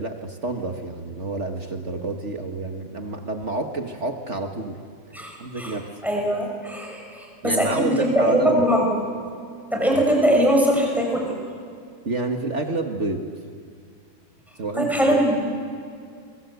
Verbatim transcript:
لا بستنضف يعني اللي هو لا مش للدرجه دي، او يعني لما لما اعك مش هعك على طول، همسك نفسي. ايوه، بس يعني اكيد هحاول بتبدا لا يومك اتعود. بمجهود. طب انت تبدا اليوم الصبح بتاكل ايه؟ يعني في الاغلب بيض، طيب سواء حلو جدا.